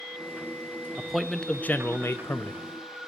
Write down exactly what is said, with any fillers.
Appointment of General made permanent.